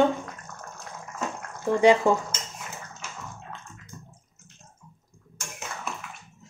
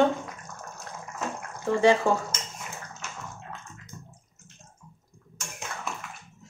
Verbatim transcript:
তো দেখো